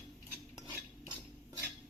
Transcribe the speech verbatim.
(no speech)